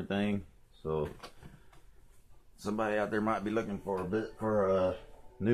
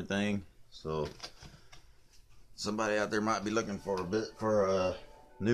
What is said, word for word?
thing. So somebody out there might be looking for a bit for a